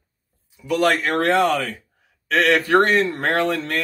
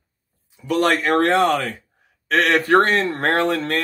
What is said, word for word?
But like in reality, if you're in Maryland,